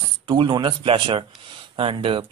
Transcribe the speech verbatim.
tool known as Flasher, and uh,